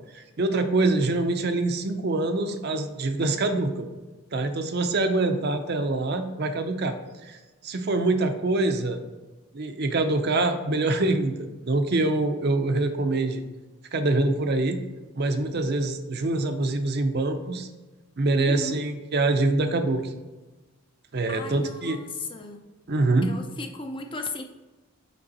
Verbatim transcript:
E outra coisa, geralmente ali em cinco anos as dívidas caducam, tá? Então, se você aguentar até lá, vai caducar. Se for muita coisa e, e caducar, melhor ainda. Não que eu, eu recomende ficar devendo por aí, mas muitas vezes juros abusivos em bancos Uhum. merecem que a dívida caduque. É, Ai, tanto que. nossa. Eu Uhum. fico muito assim.